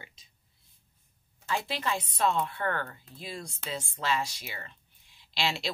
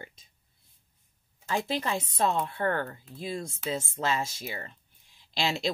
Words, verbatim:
I think I saw her use this last year, and it